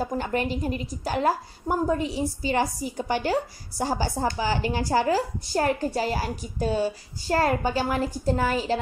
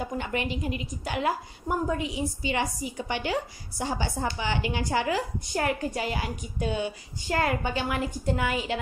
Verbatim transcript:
ataupun nak brandingkan diri kita adalah memberi inspirasi kepada sahabat-sahabat dengan cara share kejayaan kita, share bagaimana kita naik dalam